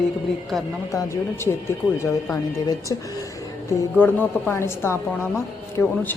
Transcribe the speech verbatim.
ਬਰੀਕ ਬਰੀਕ ਕਰਨਾ ਵਾ ਤਾਂ ਜੋ ਉਹਨੂੰ ਛੇਤੀ ਘੁਲ ਜਾਵੇ ਪਾਣੀ ਦੇ ਵਿੱਚ। ਤੇ ਗੁੜ ਨੂੰ ਆਪਾਂ ਪਾਣੀ 'ਚ ਤਾਂ ਪਾਉਣਾ ਵਾ ਕਿ ਉਹਨੂੰ